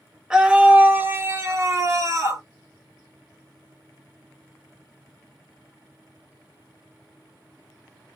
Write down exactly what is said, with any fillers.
(no speech)